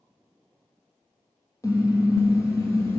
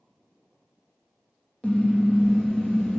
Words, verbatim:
(no speech)